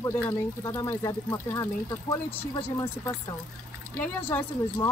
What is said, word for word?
Empoderamento nada mais é do que uma ferramenta coletiva de emancipação. E aí a Joyce nos mostra